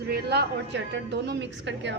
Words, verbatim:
mozzarella और cheddar दोनों mix करके